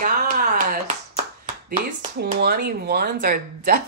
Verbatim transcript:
gosh. These twenty-ones are definitely